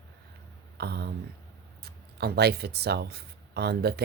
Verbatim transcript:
um, on life itself, on the